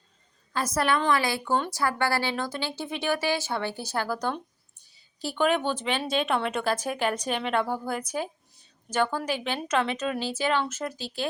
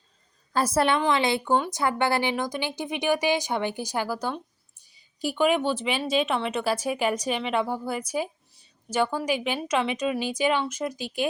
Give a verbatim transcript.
আসসালামু আলাইকুম। ছাদ বাগানের নতুন একটি ভিডিওতে সবাইকে স্বাগতম। কি করে বুঝবেন যে টমেটো গাছে ক্যালসিয়ামের অভাব হয়েছে? যখন দেখবেন টমেটোর নিচের অংশের দিকে